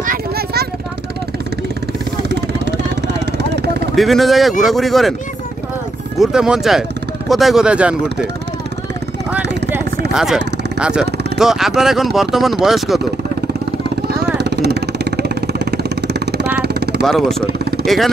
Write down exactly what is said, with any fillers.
বিভিন্ন জায়গায় ঘোরাঘুরি করেন? ঘুরতে মন চায়? কোথায় কোথায় যান ঘুরতে? আচ্ছা আচ্ছা, তো আপনার এখন বর্তমান বয়স কত? বারো বছর। এখানে